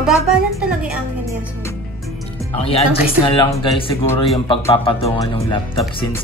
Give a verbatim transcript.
Mababa lang talaga yung angin niya. So, ang i-adjust na lang guys siguro yung pagpapatungan ng laptop since